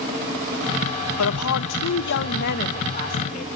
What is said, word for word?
But upon two young men of the class came